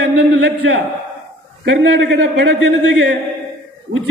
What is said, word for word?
ಹನ್ನೊಂದು ಲಕ್ಷ ಕರ್ನಾಟಕದ ಬಡ ಜನತೆಗೆ